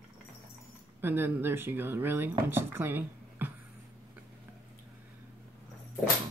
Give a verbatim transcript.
And then there she goes, really? When she's cleaning?